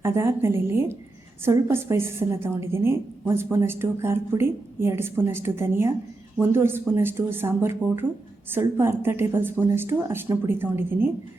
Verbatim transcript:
ಅದಾದಮೇಲೆ ಇಲ್ಲಿ ಸ್ವಲ್ಪ ಸ್ಪೈಸಸನ್ನು ತೊಗೊಂಡಿದ್ದೀನಿ. ಒಂದು ಸ್ಪೂನಷ್ಟು ಖಾರದ ಪುಡಿ, ಎರಡು ಸ್ಪೂನಷ್ಟು ಧನಿಯಾ, ಒಂದೂವರೆ ಸ್ಪೂನಷ್ಟು ಸಾಂಬಾರು ಪೌಡ್ರು, ಸ್ವಲ್ಪ ಅರ್ಧ ಟೇಬಲ್ ಸ್ಪೂನಷ್ಟು ಅರಿಶಿನ ಪುಡಿ ತೊಗೊಂಡಿದ್ದೀನಿ.